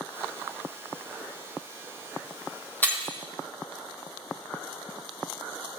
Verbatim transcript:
(no speech)